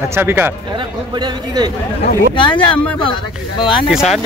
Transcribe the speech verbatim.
अच्छा बिका? खूब बढ़िया बिकी गई। किसान